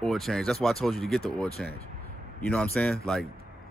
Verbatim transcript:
oil change. That's why I told you to get the oil change. You know what I'm saying? Like,